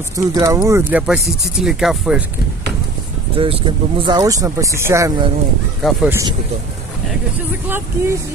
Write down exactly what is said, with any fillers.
В ту игровую для посетителей кафешки. То есть, как бы мы заочно посещаем, ну, кафешечку-то. Я хочу закладки.